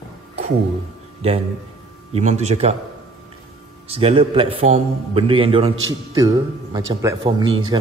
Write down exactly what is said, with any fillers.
cool. Dan imam tu cakap, segala platform, benda yang diorang cipta, macam platform ni sekarang,